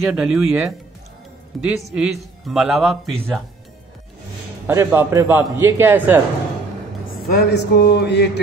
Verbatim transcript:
ये डली हुई है। This is Malava pizza. अरे बाप रे बाप, ये क्या है सर? सर इसको ये